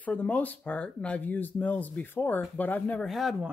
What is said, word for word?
for the most part, and I've used mills before, but I've never had one.